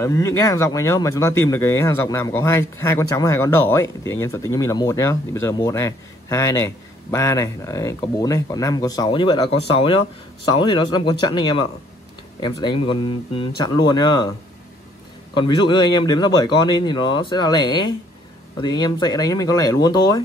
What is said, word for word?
Những cái hàng dọc này nhá, mà chúng ta tìm được cái hàng dọc nào mà có hai hai con trắng và hai con đỏ ấy thì anh em phải tính cho mình là một nhá. Thì bây giờ một này, hai này, ba này, đấy, có bốn này, có năm, có sáu, như vậy là có sáu nhá. sáu thì nó sẽ là một con chặn anh em ạ. Em sẽ đánh một con chặn luôn nhá. Còn ví dụ như anh em đếm ra bảy con đi thì nó sẽ là lẻ. Thì anh em sẽ đánh cho mình con lẻ luôn thôi.